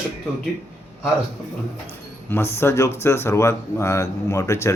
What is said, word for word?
शक्य होती हा रस्ता. मत्स्योद्योगचं सर्वात मोठं चर्चा